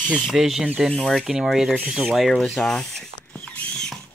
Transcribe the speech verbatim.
his vision didn't work anymore either because the wire was off.